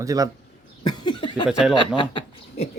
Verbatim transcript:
มันสิรัดสิไปใช้หลอดเนาะ